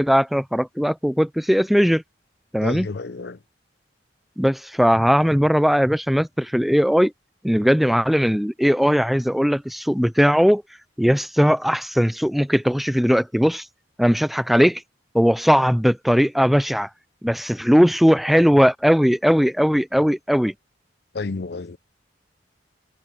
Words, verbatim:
عشان لو خرجت بقى وكنت سي اس ميجر. تمام. ايوه ايوه. بس فهعمل بره بقى يا باشا ماستر في الاي اي. ان بجد يا معلم الاي اي عايز اقول لك السوق بتاعه يا اسطى احسن سوق ممكن تخش فيه دلوقتي. بص انا مش هضحك عليك، هو صعب بطريقه بشعه بس فلوسه حلوه قوي قوي قوي قوي قوي. ايوه ايوه.